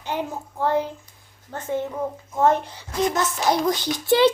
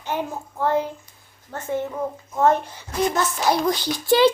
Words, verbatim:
em một coi bác sĩ một coi khi bác sĩ của chị chết